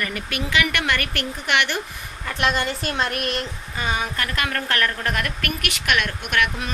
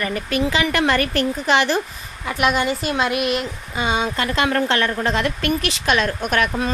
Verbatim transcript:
అండి. పింక్ అంటే మరి పింక్ కాదు, అట్లాగనేసి మరి కనకాంబరం కలర్ కూడా కాదు, పింకిష్ కలర్ ఒక రకం